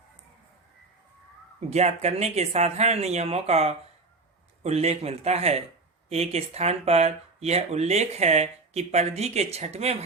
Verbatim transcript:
ज्ञात करने के साधारण नियमों का उल्लेख मिलता है। एक स्थान पर यह उल्लेख है कि परिधि के छठवें